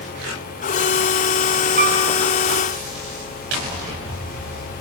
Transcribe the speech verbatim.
(no speech)